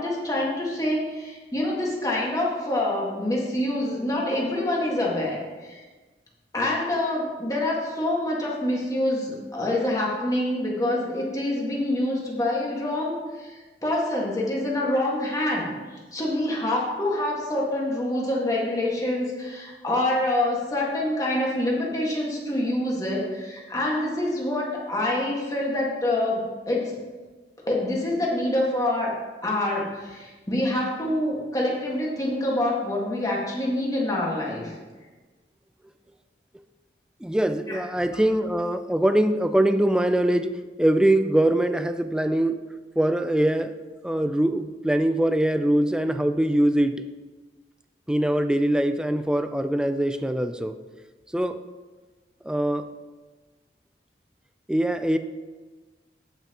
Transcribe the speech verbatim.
just trying to say, you know, this kind of uh, misuse, not everyone is aware. And uh, there are so much of misuse uh, is happening because it is being used by wrong persons, it is in a wrong hand. So we have to have certain rules and regulations, or uh, certain kind of limitations to use it. And this is what I feel that uh, it's it, this is the need of our our we have to collectively think about what we actually need in our life. Yes, uh, I think uh, according according to my knowledge, every government has a planning for A I, uh, ru- planning for A I rules and how to use it in our daily life and for organizational also. So uh, A I,